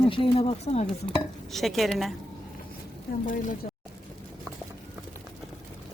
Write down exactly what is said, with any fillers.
Şeyine baksana kızım. Şekerine. Ben bayılacağım.